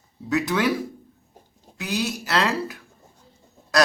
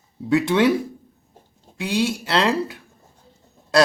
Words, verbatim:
between P and